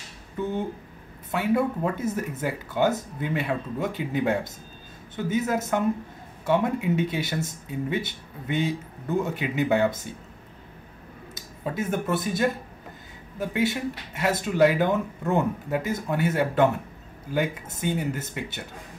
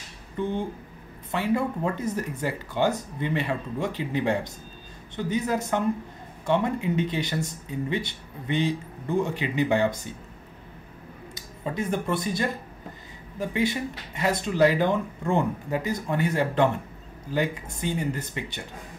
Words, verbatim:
To find out what is the exact cause, we may have to do a kidney biopsy. So these are some common indications in which we do a kidney biopsy. What is the procedure? The patient has to lie down prone, that is on his abdomen, like seen in this picture.